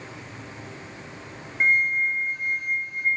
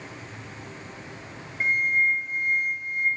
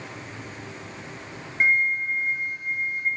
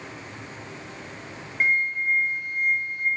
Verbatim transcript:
(no speech)